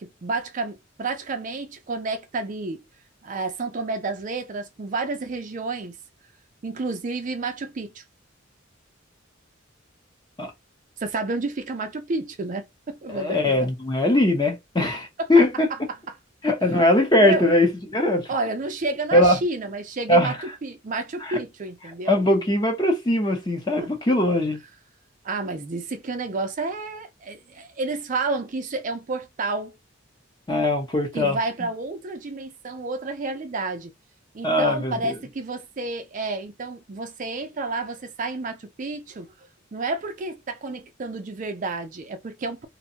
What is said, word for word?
que praticamente conecta ali é, São Tomé das Letras com várias regiões, inclusive Machu Picchu. Ah. Você sabe onde fica Machu Picchu, né? É, não é ali, né? Não é ali perto, né? Isso Olha, não chega na Ela... China, mas chega em Machu Picchu, Machu Picchu, entendeu? É um pouquinho mais pra cima, assim, sabe? Um pouquinho longe. Ah, mas disse que o negócio é... Eles falam que isso é um portal. Ah, é um portal. Que vai para outra dimensão, outra realidade. Então, ah, parece Deus. que você... É, então, você entra lá, você sai em Machu Picchu, não é porque está conectando de verdade, é porque é um,